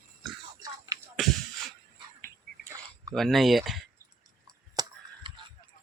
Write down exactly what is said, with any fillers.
ఇవన్నీ